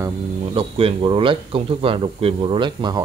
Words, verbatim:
độc quyền của Rolex, công thức vàng độc quyền của Rolex mà họ